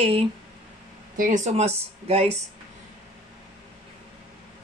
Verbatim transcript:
Thank you so much, guys.